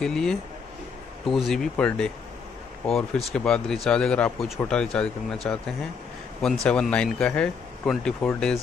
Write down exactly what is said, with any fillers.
के लिए to G B per day, और फिर इसके बाद रिचार्ज अगर आप कोई छोटा रिचार्ज करना चाहते हैं वन सेवन नाइन का है, ट्वेंटी फोर डेज